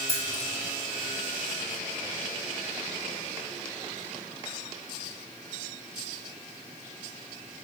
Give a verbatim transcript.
(no speech)